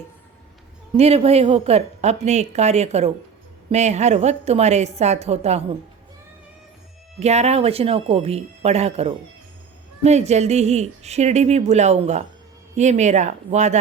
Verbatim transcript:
निर्भय होकर अपने कार्य करो, मैं हर वक्त तुम्हारे साथ होता हूँ। ग्यारह वचनों को भी पढ़ा करो। मैं जल्दी ही शिरडी भी बुलाऊंगा, ये मेरा वादा